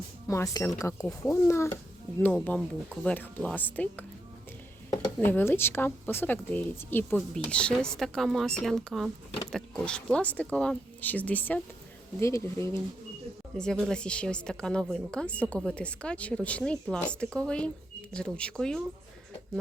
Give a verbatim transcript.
Маслянка кухонна, дно бамбук, верх пластик. Невеличка по сорок дев'ять. І побільше ось така маслянка, також пластикова, шістдесят дев'ять гривень. З'явилася ще ось така новинка, соковитискач, ручний пластиковий, з ручкою.